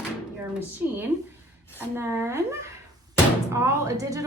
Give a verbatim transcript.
your machine. And then it's all a digital